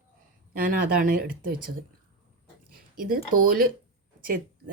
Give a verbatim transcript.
ഞാൻ അതാണ് എടുത്തു വെച്ചത്. ഇത് തോല് ചെ